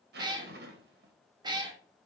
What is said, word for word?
(no speech)